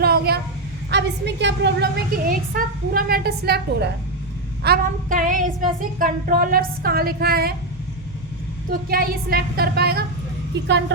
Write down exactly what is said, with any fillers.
हो गया। अब इसमें क्या प्रॉब्लम है कि एक साथ पूरा मैटर सिलेक्ट हो रहा है। अब हम कहें इसमें से कंट्रोलर्स कहाँ लिखा है, तो क्या ये सिलेक्ट कर पाएगा कि कंट्रोल